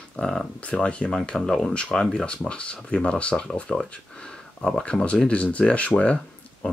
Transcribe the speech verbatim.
Äh, vielleicht jemand kann da unten schreiben, wie, das macht, wie man das sagt auf Deutsch. Aber kann man sehen, die sind sehr schwer.